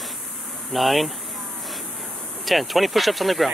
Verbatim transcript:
nine, ten. twenty push-ups on the ground.